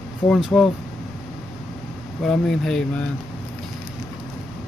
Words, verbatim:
four and twelve. But I mean, hey man,